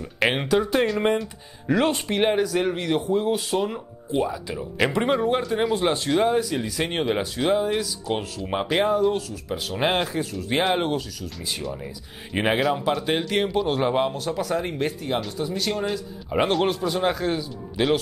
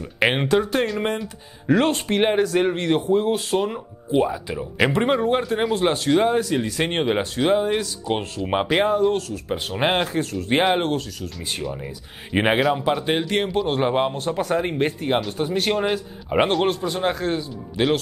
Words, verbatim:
Entertainment, los pilares del videojuego son cuatro. En primer lugar tenemos las ciudades y el diseño de las ciudades con su mapeado, sus personajes, sus diálogos y sus misiones. Y una gran parte del tiempo nos la vamos a pasar investigando estas misiones, hablando con los personajes de los